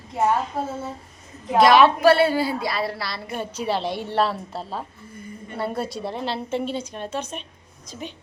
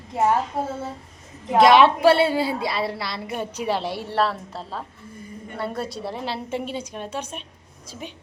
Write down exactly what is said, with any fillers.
ಗ್ಯಾಪಲ್ಲೇ ಮೆಹಂದಿ. ಆದರೆ ನನಗೆ ಹಚ್ಚಿದ್ದಾಳೆ, ಇಲ್ಲ ಅಂತಲ್ಲ, ನಂಗೆ ಹಚ್ಚಿದ್ದಾಳೆ. ನನ್ನ ತಂಗಿನ ಹಚ್ಕೊಳ್ಳ ತೋರ್ಸ ಚುಬ್ಬಿ.